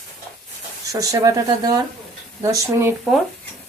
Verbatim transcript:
সর্ষে বাটাটা দেওয়ার দশ মিনিট পর